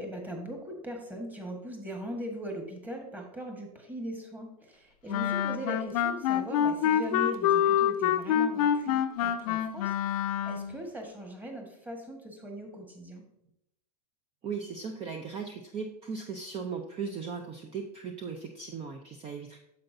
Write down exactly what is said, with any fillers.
Eh ben, tu as beaucoup de personnes qui repoussent des rendez-vous à l'hôpital par peur du prix des soins. Et je me suis posé la question de savoir bah, si jamais les hôpitaux étaient vraiment gratuits partout en France, est-ce que ça changerait notre façon de se soigner au quotidien? Oui, c'est sûr que la gratuité pousserait sûrement plus de gens à consulter plus tôt, effectivement, et puis ça éviterait